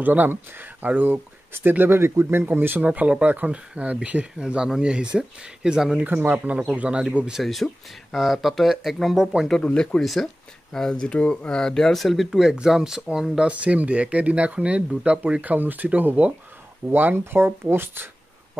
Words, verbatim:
জনাম আৰু state level recruitment কমিশ্যনৰ ফালৰ পৰা এখন বিশেষ জাননী আহিছে সেই জাননীখন মই আপোনালোকক জনাই দিব বিচাৰিছোঁ তাতে এক নম্বৰ পইণ্টত উল্লেখ কৰিছে যেটো there shall be two exams on the same day একেদিনাখনে দুটা পৰীক্ষা অনুষ্ঠিত হ'ব ওৱান ফৰ পোষ্ট